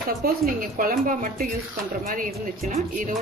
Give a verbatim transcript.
suppose நீங்க குழம்பா மட்டும் யூஸ் பண்ற மாதிரி இருந்துச்சுன்னா இதோட